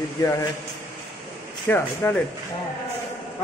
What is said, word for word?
गिर गया है क्या इतना लेट?